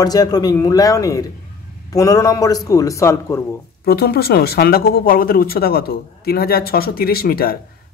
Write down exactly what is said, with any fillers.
পর্যায়ক্রমিক মূল্যায়নের পনেরো নম্বর স্কুল সলভ করব। প্রথম প্রশ্ন, সান্দাকফু পর্বতের উচ্চতা কত? তিন হাজার ছশো তিরিশ মিটার।